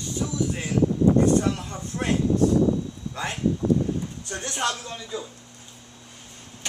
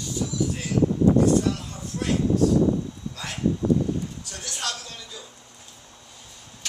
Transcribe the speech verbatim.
Susan is telling her friends, right? So this is how we're going to do it.